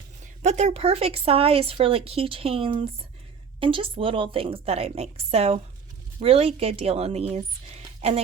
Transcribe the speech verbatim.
but they're perfect size for like keychains and just little things that I make. So really good deal on these.